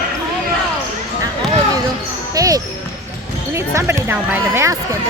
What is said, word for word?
Oh, no. Oh, you. Hey, we need somebody down by the basket.